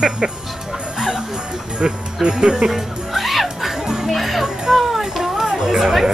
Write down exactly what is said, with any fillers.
Oh my god, it's